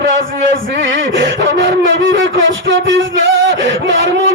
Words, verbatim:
রাজি আছি, আমার নবীরে কষ্ট দিস না।